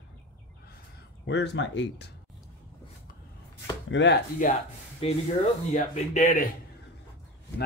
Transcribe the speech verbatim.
Where's my eight? Look at that. You got baby girl and you got Big Daddy.